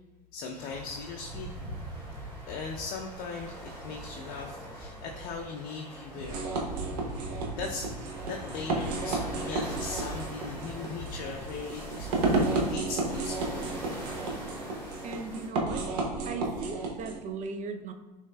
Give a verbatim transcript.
Sometimes bittersweet, and sometimes it makes you laugh at how you naively were. That's that layer of experience is something new nature creates in this world. And you know what? I think that layered